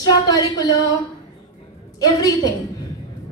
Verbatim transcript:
extracurricular, everything.